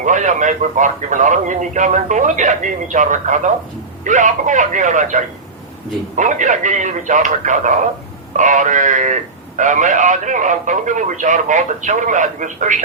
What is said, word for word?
या मैं कोई पार्टी बना रहा हूँ ये नहीं कहा। मैंने तो उनके आगे ये विचार रखा था ये आपको आगे आना चाहिए, उनके आगे ये विचार रखा था। और आ, मैं आज भी मानता हूँ कि वो विचार बहुत अच्छा और मैं आज भी उस पर